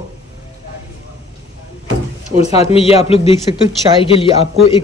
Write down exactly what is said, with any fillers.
और साथ में ये आप लोग देख सकते हो चाय के लिए आपको एक